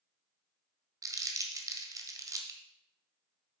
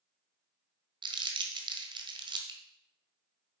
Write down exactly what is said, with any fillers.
(no speech)